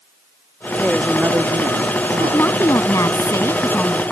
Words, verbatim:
There's another view. Not not not safe is on the